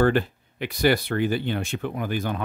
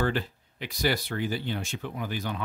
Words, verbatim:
accessory that, you know, she put one of these on